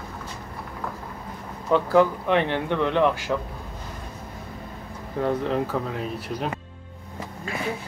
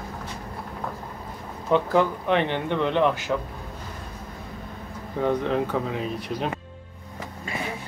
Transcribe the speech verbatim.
Bakkal aynen de böyle ahşap. Biraz da ön kameraya geçelim.